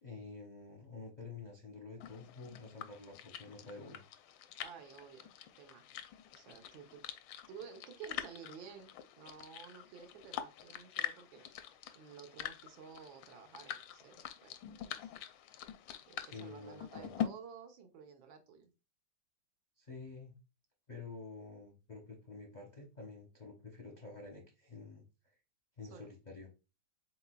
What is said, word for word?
em, uno termina haciéndolo de todo como para salvar las cosas no sabe uno. Ay, obvio, qué más. O sea, tú, tú, tú, tú quieres salir bien, no, no quieres que te maten solo porque no tienes quiso trabajar. Entonces, bueno, tienes que Sí, salvar la no, nota de claro. todos, incluyendo la tuya. Sí, pero, pero pues por mi parte también solo prefiero trabajar en, equi- en, en Solo. solitario.